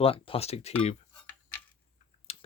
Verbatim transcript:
black plastic tube.